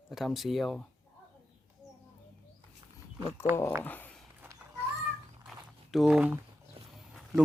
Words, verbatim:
มาทำสีเอาแล้วก็ดูม